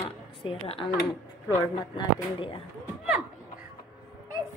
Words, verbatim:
Sira ang floor mat natin di ah.